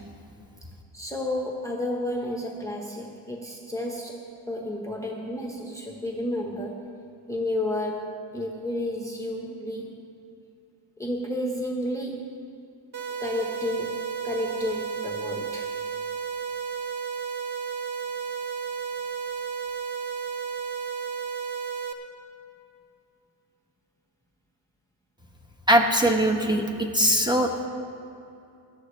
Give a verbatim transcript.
So other one is a classic. It's just an important message to be remembered in your increasingly increasingly connecting connected the world. Absolutely. It's so